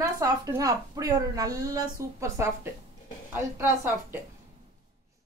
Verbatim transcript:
சாஃப்ட்டுங்க, அப்படி ஒரு நல்ல சூப்பர் சாஃப்ட், அல்ட்ரா சாஃப்ட்.